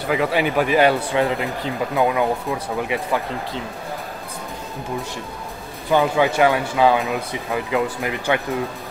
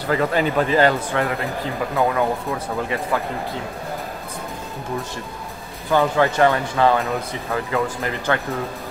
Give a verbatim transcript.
If I got anybody else rather than Kim, but no, no, of course I will get fucking Kim. It's bullshit. So I'll try challenge now and we'll see how it goes. Maybe try to